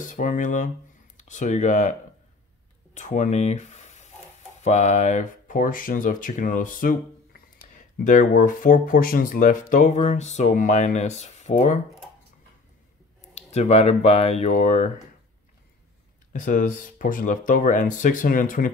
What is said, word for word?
this formula. So you got twenty-five portions of chicken noodle soup. There were four portions left over, so minus four divided by your, it says portion left over, and six hundred twenty